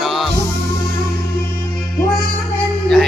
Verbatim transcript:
ยอม